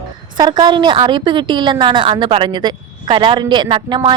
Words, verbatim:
സർക്കാരിന് അറിയിപ്പ് കിട്ടിയില്ലെന്നാണ് അന്ന് പറഞ്ഞത്. കരാറിന്റെ നഗ്നമായ